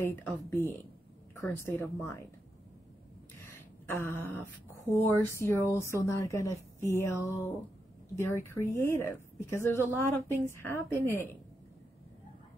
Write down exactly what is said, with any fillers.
state of being, current state of mind. Uh, of course, you're also not gonna feel very creative because there's a lot of things happening.